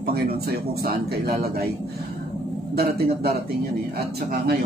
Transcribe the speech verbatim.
Panginoon sa iyo kung saan ka ilalagay. Darating at darating yan eh. At saka ngayon,